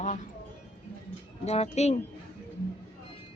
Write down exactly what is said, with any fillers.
Oh, darating.